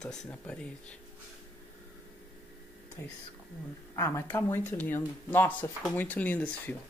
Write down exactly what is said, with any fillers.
assim na parede. Tá escuro. Ah, mas tá muito lindo. Nossa, ficou muito lindo esse filme.